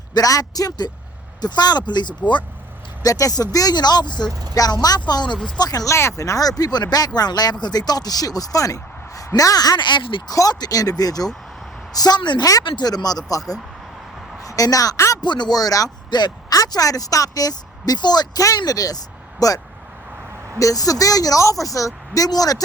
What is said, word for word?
that I attempted to file a police report, that that civilian officer got on my phone and was fucking laughing. I heard people in the background laughing because they thought the shit was funny. Now I actually caught the individual. Something happened to the motherfucker. And now I'm putting the word out that I tried to stop this before it came to this. But the civilian officer didn't want to